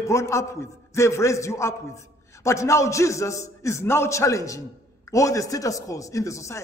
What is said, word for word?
grown up with, they've raised you up with. But now Jesus is now challenging all the status quos in the society.